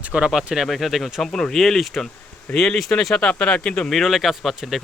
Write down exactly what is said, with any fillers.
করা পাচ্ছেন এবং এখানে দেখুন সম্পূর্ণ রিয়েল স্টোন রিয়েল স্টোনের সাথে আপনারা কিন্তু মিরলে কাজ পাচ্ছেন। দেখুন